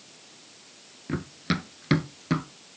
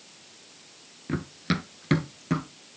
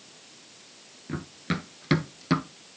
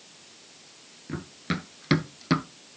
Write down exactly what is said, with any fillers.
(no speech)